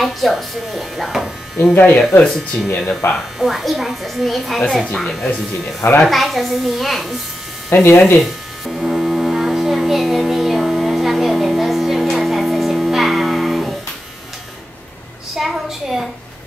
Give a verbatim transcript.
九十年了。应该也二十几年了吧？哇，一百九十年才对吧？二十几年，二十几年，好了。一百九十年。安迪，安迪。好，顺便的利用晚上六点钟，顺便下次先拜。夏同学。